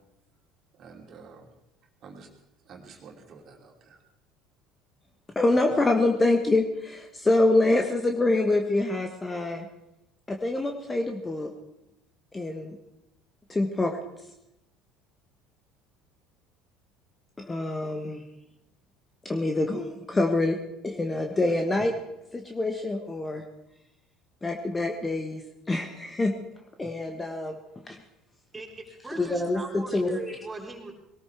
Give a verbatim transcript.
And uh, I'm just, I just wanted to throw that out there. Oh, no problem. Thank you. So Lance is agreeing with you, High Side. I think I'm going to play the book in two parts. Um, I'm either going to cover it in a day and night situation or back-to-back days. And um, we're going to listen to it.